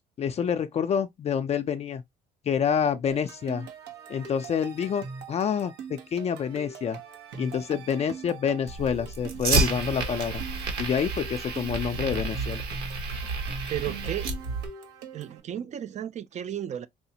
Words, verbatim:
Eso le recordó de dónde él venía, que era Venecia. Entonces él dijo, ah, pequeña Venecia. Y entonces Venecia, Venezuela, se fue derivando la palabra. Y de ahí fue que se tomó el nombre de Venezuela. Pero qué, qué interesante y qué lindo.